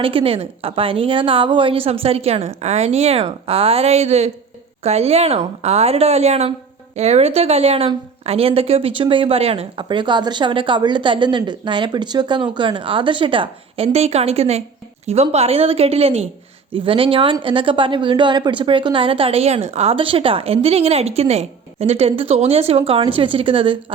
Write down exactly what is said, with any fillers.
കാണിക്കുന്നതെന്ന്. അപ്പം അനി ഇങ്ങനെ നാവ് കഴിഞ്ഞ് സംസാരിക്കുകയാണ്. അനിയോ? ആരാ ഇത്? കല്യാണോ? ആരുടെ കല്യാണം? എവിടുത്തെ കല്യാണം? അനി എന്തൊക്കെയോ പിച്ചും പെയ്യും പറയാണ്. അപ്പോഴേക്കും ആദർശ് അവൻ്റെ കവിളിൽ തല്ലുന്നുണ്ട്. നയനെ പിടിച്ചു വെക്കാൻ നോക്കുകയാണ്. ആദർശേട്ടാ എന്തേ ഈ കാണിക്കുന്നേ? ഇവൻ പറയുന്നത് കേട്ടില്ലേ നീ? ഇവനെ ഞാൻ എന്നൊക്കെ പറഞ്ഞ് വീണ്ടും അവനെ പിടിച്ചപ്പോഴേക്കും നയനെ തടയാണ്. ആദർശേട്ടാ എന്തിനാ ഇങ്ങനെ അടിക്കുന്നേ? എന്നിട്ട് എന്ത് തോന്നിയാ ശിവൻ കാണിച്ചു വെച്ചിരിക്കുന്നത്?